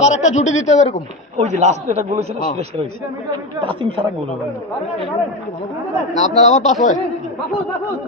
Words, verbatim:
আর একটা জুটি দিতে হবে এরকম। ওই যে লাস্ট এটা গোল হয়েছে না, সেটা হয়েছে পাসিং ছাড়া গোল হবে না। আপনার আমার পাস হয়।